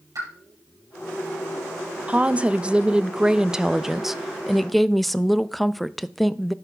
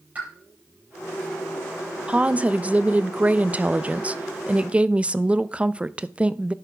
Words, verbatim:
Hans had exhibited great intelligence, and it gave me some little comfort to think that